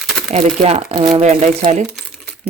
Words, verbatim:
ഏതൊക്കെയാ വേണ്ട വെച്ചാൽ